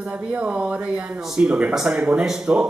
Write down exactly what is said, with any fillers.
Todavía o ahora ya no. Sí, lo que pasa que con esto